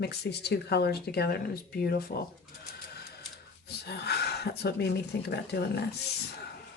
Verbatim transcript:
mixed these two colors together and it was beautiful. So that's what made me think about doing this.